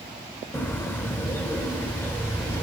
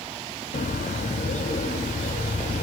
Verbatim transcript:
(no speech)